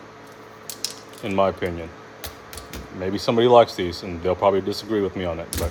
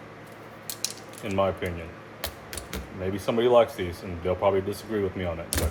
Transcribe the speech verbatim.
in my opinion. Maybe somebody likes these, and they'll probably disagree with me on it. But